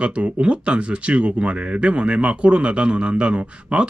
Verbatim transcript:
かと思ったんですよ、中国まで。でもね、まあコロナだのなんだの、まあ